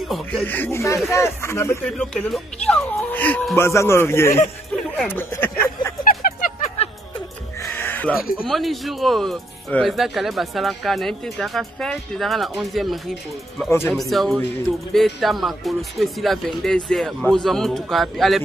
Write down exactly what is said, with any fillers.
Okay. Na bete lo kelelo. Bazanga rien. Au moins jour président Caleb Asalaka na mte zaka fête zaka la onzième ribo. La onzième ribo. To beta makolo ce que si la vingt-deux heures. Bozo mutuka